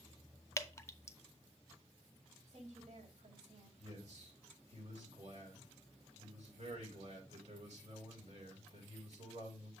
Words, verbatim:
Saint Hubert for the sand. Yes, he was glad. He was very glad that there was no one there, that he was alone.